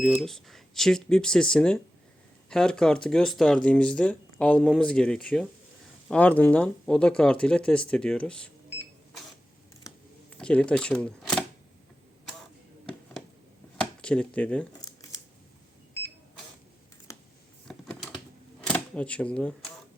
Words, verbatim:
diyoruz. Çift bip sesini her kartı gösterdiğimizde almamız gerekiyor. Ardından oda kartı ile test ediyoruz. Kilit açıldı. Kilitledi. Açıldı.